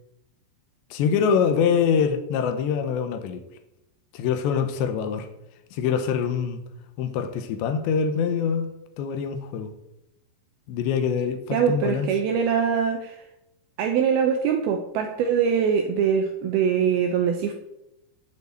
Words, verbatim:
Si yo quiero ver narrativa, me veo una película. Si quiero ser un observador, si quiero ser un, un participante del medio, tomaría un juego. Diría que debería- Ya, falta pues, un pero es que ahí balance. viene la, ahí viene la cuestión, pues, parte de, de, de donde sí